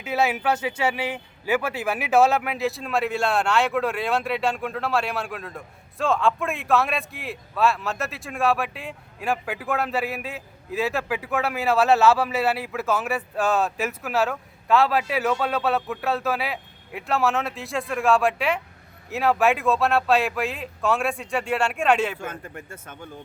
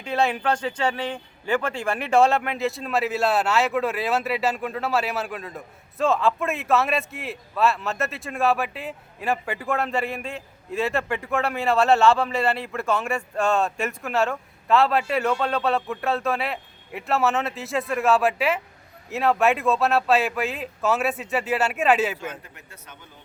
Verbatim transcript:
సిటీలో ఇన్ఫ్రాస్ట్రక్చర్ని లేకపోతే ఇవన్నీ డెవలప్మెంట్ చేసింది మరి వీళ్ళ నాయకుడు రేవంత్ రెడ్డి అనుకుంటున్నా మరి ఏమనుకుంటుండు. సో అప్పుడు ఈ కాంగ్రెస్కి మద్దతు ఇచ్చిండు కాబట్టి ఈయన పెట్టుకోవడం జరిగింది. ఇదైతే పెట్టుకోవడం ఈయన వల్ల లాభం లేదని ఇప్పుడు కాంగ్రెస్ తెలుసుకున్నారు కాబట్టి లోపల లోపల కుట్రలతోనే ఇట్లా మనోని తీసేస్తారు కాబట్టి ఈయన బయటకు ఓపెన్ అప్ అయిపోయి కాంగ్రెస్ ఇజ్జత్ తీయడానికి రెడీ అయిపోయాడు.